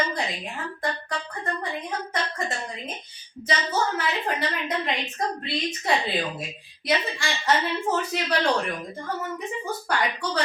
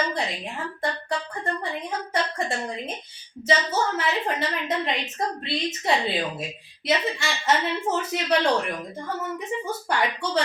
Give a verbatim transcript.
करेंगे, हम तब कब खत्म करेंगे, हम तब खत्म करेंगे जब वो हमारे फंडामेंटल राइट्स का ब्रीच कर रहे होंगे या फिर अनएनफोर्सेबल हो रहे होंगे, तो हम उनके सिर्फ उस पार्ट को